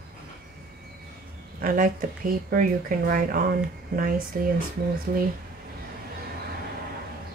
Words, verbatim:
I like the paper. You can write on nicely and smoothly.